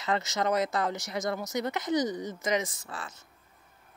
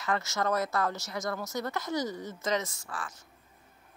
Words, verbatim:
حرك الشرويطه ولا شي حاجه راه مصيبه كحل الدراري الصغار.